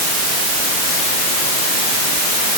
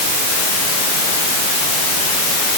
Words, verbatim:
(no speech)